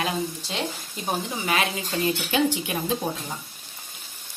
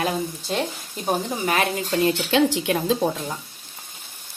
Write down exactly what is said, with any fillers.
மேலே வந்துருச்சு. இப்போ வந்து நம்ம மேரினேட் பண்ணி வச்சுருக்க அந்த சிக்கனை வந்து போட்டுடலாம்.